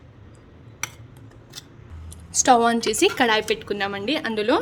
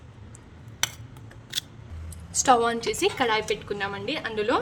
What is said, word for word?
Stove on చేసి కడాయి పెట్టుకుందామండి. అందులో